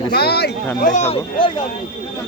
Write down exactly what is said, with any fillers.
ধান দেখাবো।